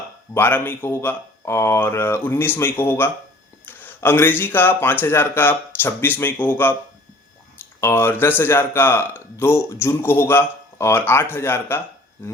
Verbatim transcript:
बारह मई को होगा और उन्नीस मई को होगा। अंग्रेजी का पाँच हज़ार का छब्बीस मई को होगा और दस हज़ार का दो जून को होगा और आठ हज़ार का